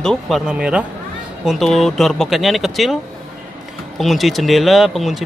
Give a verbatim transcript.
Tuh warna merah. Untuk door pocketnya ini kecil. Pengunci jendela, pengunci